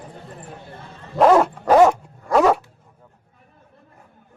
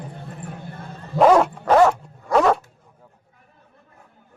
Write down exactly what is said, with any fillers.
(no speech)